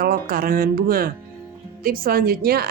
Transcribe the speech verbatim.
karangan bunga. Tips selanjutnya